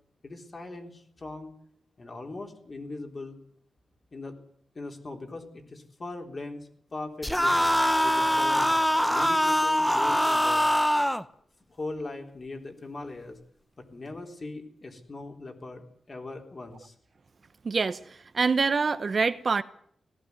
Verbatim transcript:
It is silent, strong, and almost invisible in the in the snow because its fur blends perfectly with the cover, many people live their whole life near the Himalayas but never see a snow leopard ever once. Yes, and there are red pandas.